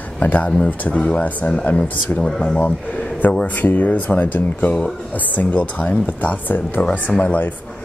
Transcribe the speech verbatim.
My dad moved to the U S and I moved to Sweden with my mom. There were a few years when I didn't go a single time, but that's it. The rest of my life,